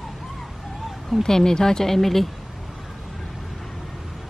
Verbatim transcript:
Không thèm thì thôi cho Emily.